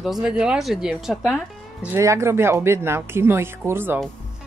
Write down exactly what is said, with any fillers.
dozvedela, že dievčatá, že jak robia objednávky mojich kurzov.